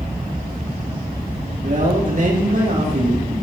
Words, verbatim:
Well, then you went off.